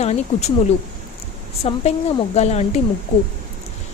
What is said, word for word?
రాని కుచుములు, సంపెంగ మొగ్గ లాంటి ముక్కు,